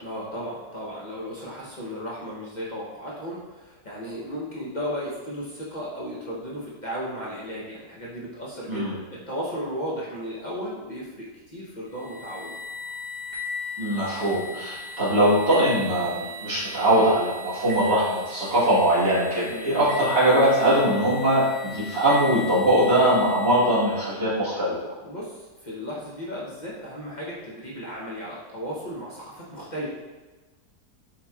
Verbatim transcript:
آه طبعًا، طبعًا، لو الأسرة حسّوا إن الرحمة مش زي توقعاتهم، يعني ممكن يبدأوا بقى يفقدوا الثقة أو يترددوا في التعاون مع العلاج، يعني الحاجات دي بتأثّر جدًا. إمم. التواصل الواضح من الأول بيفرق كتير في رضاهم وتعاونهم. مفهوم. طب لو الطاقم آه، مش متعود على مفهوم الرحمة في ثقافة معينة كده، إيه أكتر حاجة بقى تساعدهم إن هم يفهموا ويطبقوا ده مع مرضى من خلفيات مختلفة؟ بُص، في اللحظة دي بقى بالذات أهم حاجة التدريب العملي على التواصل مع ثقافات مختلفة.